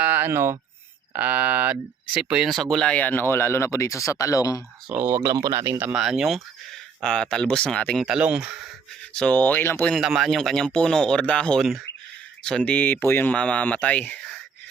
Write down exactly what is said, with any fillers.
uh, ano uh, safe po yun sa gulayan, o lalo na po dito sa talong. So wag lang po natin tamaan yung uh, talbos ng ating talong. So okay lang po yung tamaan yung kanyang puno or dahon, so hindi po yung mamamatay.